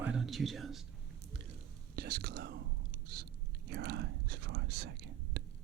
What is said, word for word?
Why don't you just, just close your eyes for a second?